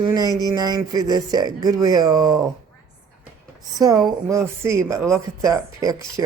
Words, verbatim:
two ninety-nine for this at Goodwill. So we'll see, but look at that picture.